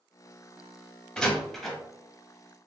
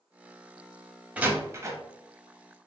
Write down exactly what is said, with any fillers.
(no speech)